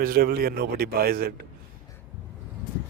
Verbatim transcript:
miserably and nobody buys it.